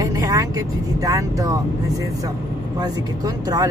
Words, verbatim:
e neanche più di tanto, nel senso quasi che controllo.